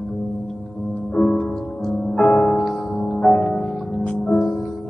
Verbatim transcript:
(no speech)